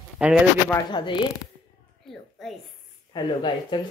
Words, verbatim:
and guys हमारे साथ है ये हेलो गाइस हेलो गाइस